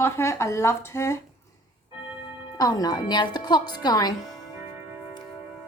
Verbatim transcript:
got her. I loved her. Oh no, now the clock's going.